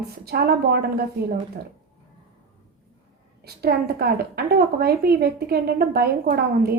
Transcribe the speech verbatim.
చాలా బర్డెన్గా ఫీల్ అవుతారు. Strength card అంటే ఒకవైపు ఈ వ్యక్తికి ఏంటంటే భయం కూడా ఉంది.